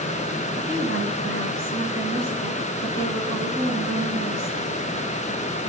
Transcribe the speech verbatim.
He wanted perhaps even the music, but they were all full of loneliness.